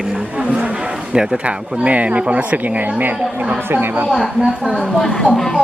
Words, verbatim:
เดี๋ยวจะถามคุณแม่มีความรู้สึกยังไงแม่มีความรู้สึกไงบ้าง